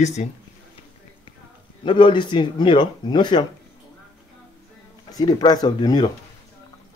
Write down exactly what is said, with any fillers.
This thing. No be all this thing mirror. No see. See the price of the mirror.